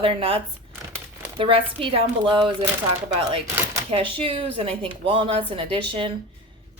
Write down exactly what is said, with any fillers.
other nuts. The recipe down below is going to talk about like cashews and I think walnuts in addition.